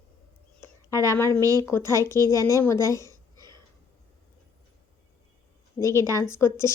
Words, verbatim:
আর আমার মেয়ে কোথায় কে জানে, বোধহয় দেখি ডান্স করছে।